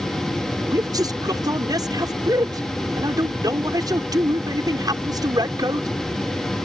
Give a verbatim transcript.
Let's just craft our nest craft spirit, and I don't know what I shall do if anything happens to Redcoat.